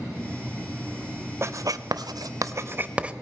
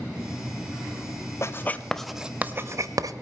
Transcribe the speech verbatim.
(no speech)